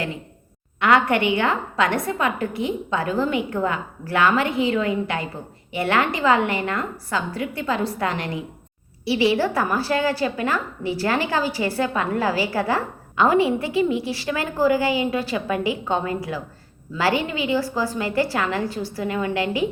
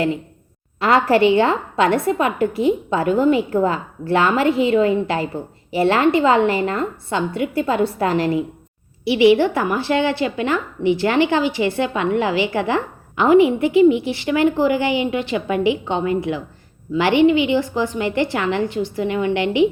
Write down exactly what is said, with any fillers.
అని. ఆఖరిగా పనస పట్టుకి పరువం ఎక్కువ, గ్లామర్ హీరోయిన్ టైపు, ఎలాంటి వాళ్ళనైనా సంతృప్తి పరుస్తానని. ఇదేదో తమాషాగా చెప్పినా నిజానికి అవి చేసే పనులు అవే కదా. అవును, ఇంతకీ మీకు ఇష్టమైన కూరగాయ ఏంటో చెప్పండి కామెంట్లో. మరిన్ని వీడియోస్ కోసం అయితే ఛానల్ చూస్తూనే ఉండండి.